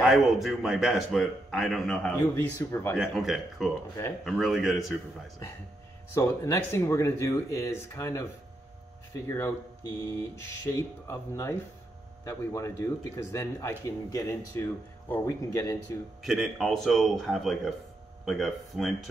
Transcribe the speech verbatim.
I will do my best, but I don't know how. You'll be supervising. Yeah, okay, cool. Okay. I'm really good at supervising. So the next thing we're gonna do is kind of figure out the shape of knife that we want to do, because then I can get into, or we can get into. Can it also have like a like a flint